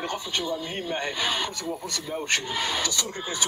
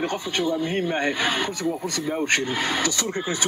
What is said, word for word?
qofka jooga muhiim ah kursiga waa kursi daawashada dastuurka